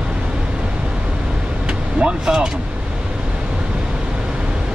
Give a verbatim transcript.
one thousand.